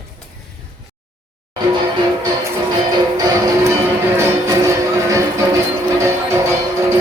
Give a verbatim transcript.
(no speech)